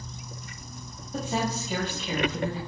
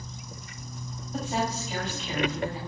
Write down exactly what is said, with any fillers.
What's that scarce character?